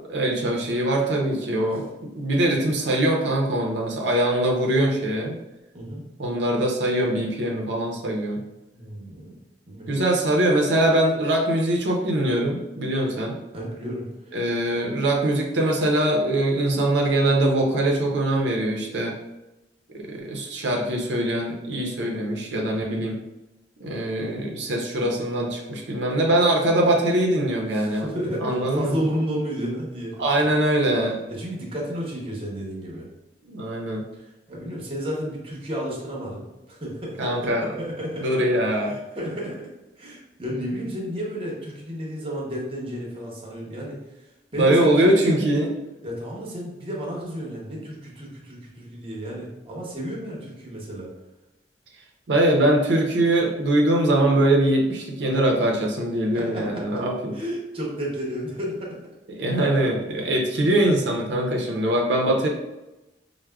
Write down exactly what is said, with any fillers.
Evet, şöyle şeyi var tabii ki o. Bir de ritim sayıyor kanka onda. Mesela ayağınla vuruyor şeye. Onları da sayıyor. B P M'i falan sayıyor. Güzel sarıyor. Mesela ben rock müziği çok dinliyorum. Biliyorsun sen. Evet, biliyorum. Ee, rock müzikte mesela e, insanlar genelde vokale çok önem veriyor. İşte e, şarkıyı söyleyen iyi söylemiş ya da ne bileyim e, ses şurasından çıkmış bilmem ne. Ben arkada bateriyi dinliyorum yani. Anladın Fazla mı? umurumda olmuyor zaten diye. Aynen öyle. E çünkü dikkatini o çekiyor senin dediğin gibi. Aynen. Ya bilmiyorum, seni zaten bir Türkiye alıştıramadım. Kanka dur ya. Ya ne bileyim, sen niye böyle türkü dinlediğin zaman dertleneceğini falan sanıyorsun yani. Ben Dayı mesela, oluyor çünkü. ya tamam da sen bir de bana kızıyorsun yani, ne türkü türkü türkü türkü diye yani. Ama seviyorum ben türküyü mesela. Dayı ben türküyü duyduğum zaman böyle bir yetmişlik yeni rock açasım geliyor yani. Ne yapayım? Çok dertleniyorum. Yani etkiliyor insanı kanka şimdi. Bak ben Batı